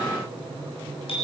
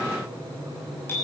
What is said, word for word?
(no speech)